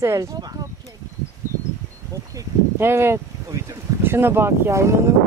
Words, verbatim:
Güzel. Evet. Şuna bak ya, inanılmaz.